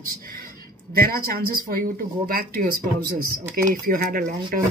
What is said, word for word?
there are chances for you to go back to your spouses. Okay, if you had a long-term